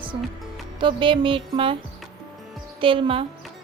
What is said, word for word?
તો બે મિનિટમાં તેલમાં